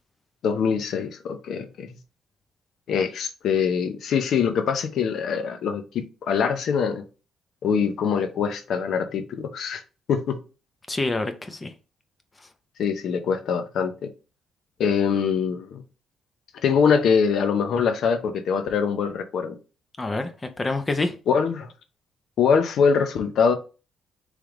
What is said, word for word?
dos mil seis, ok, ok. Este, sí, sí, lo que pasa es que eh, los equipos, al Arsenal, uy, cómo le cuesta ganar títulos. Sí, la verdad es que sí. Sí, sí, le cuesta bastante. Em, Tengo una que a lo mejor la sabes porque te va a traer un buen recuerdo. A ver, esperemos que sí. ¿Cuál, cuál fue el resultado